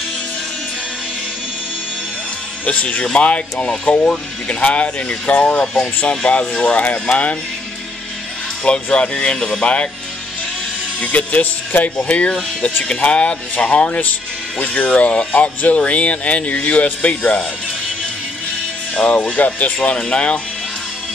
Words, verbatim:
This is your mic on a cord. You can hide in your car up on sun visors where I have mine. Plugs right here into the back. You get this cable here that you can hide. It's a harness with your uh, auxiliary in and your U S B drive. Uh, we got this running now.